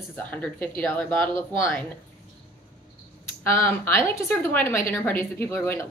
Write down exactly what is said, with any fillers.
This is a one hundred fifty dollar bottle of wine. Um, I like to serve the wine at my dinner parties that people are going to